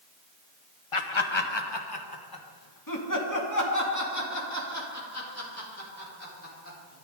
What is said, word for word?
(no speech)